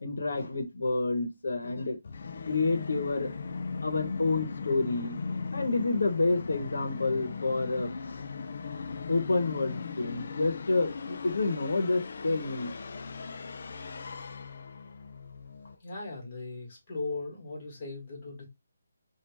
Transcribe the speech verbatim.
interact with worlds, uh, and create your our own story. And this is the best example for uh, open world games. Just uh, if you know, just tell me. Yeah, yeah, they explore what you say, they do the